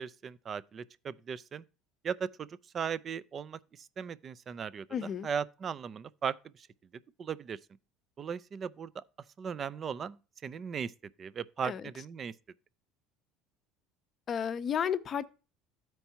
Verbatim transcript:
yapabilirsin, tatile çıkabilirsin ya da çocuk sahibi olmak istemediğin Hı senaryoda da hı. hayatın anlamını farklı bir şekilde de bulabilirsin. Dolayısıyla burada asıl önemli olan senin ne istediği ve Evet. partnerinin ne istediği. Eee, yani part